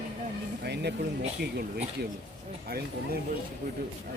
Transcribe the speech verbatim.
അതിനെപ്പോഴും നോക്കിക്കോളൂ, വെയിറ്റ് ചെയ്യുള്ളൂ. ആരെങ്കിലും കൊണ്ടുപോയിട്ട് പോയിട്ട്